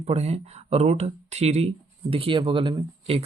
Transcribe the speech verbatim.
पढ़े हैं root three, देखिए बगल में एक